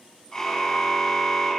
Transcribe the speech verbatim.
(no speech)